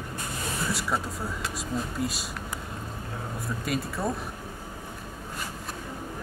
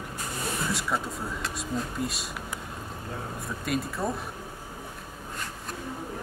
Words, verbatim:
Just cut off a small piece of the tentacle.